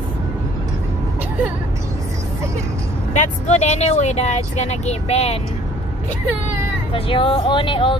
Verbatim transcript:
That's good anyway that it's gonna get banned. Because you own it all